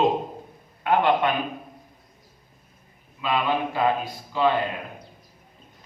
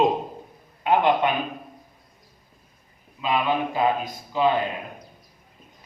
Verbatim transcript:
अब अपन बावन का स्क्वायर